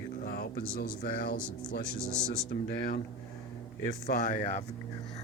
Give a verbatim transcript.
uh, opens those valves and flushes the system down. If I, I've